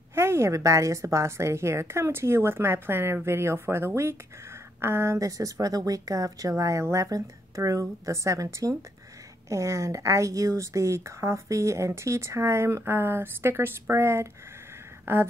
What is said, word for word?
Hey everybody, it's the Boss Lady here, coming to you with my planner video for the week. Um, this is for the week of July eleventh through the seventeenth, and I use the coffee and tea time uh, sticker spread. Uh,